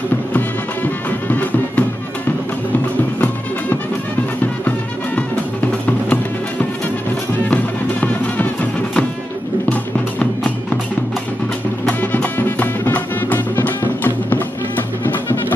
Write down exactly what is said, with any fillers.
(no speech)